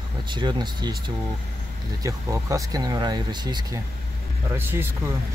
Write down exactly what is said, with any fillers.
Очередность есть у для тех, у кого абхазские номера и российские. Российскую